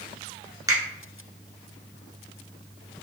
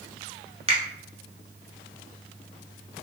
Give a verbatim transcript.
(no speech)